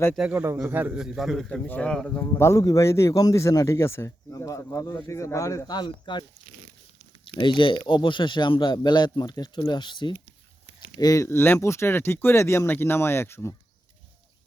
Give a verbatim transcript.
বালু কি ভাই এদিকে কম দিছে না? ঠিক আছে, এই যে অবশেষে আমরা বেলায়েত মার্কেট চলে আসছি। এই ল্যাম্পপোস্টটা এটা ঠিক করে দিয়াম নাকি নামায় এক সময়?